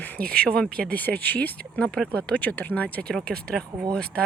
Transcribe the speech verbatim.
Якщо вам п'ятдесят шість, наприклад, то чотирнадцять років страхового стажу.